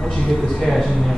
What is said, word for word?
Once you get this cash in there,